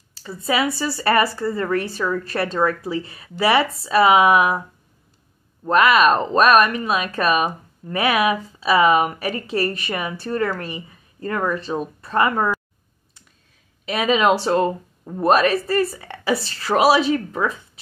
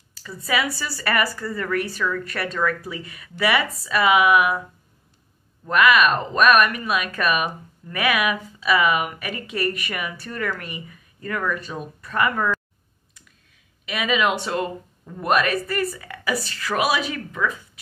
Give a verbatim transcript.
Consensus asked the researcher directly. That's, uh, wow, wow, I mean, like, uh, math, um, education, tutor me, universal primer. And then also, what is this astrology birth